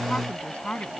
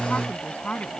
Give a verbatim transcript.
carpenters hardly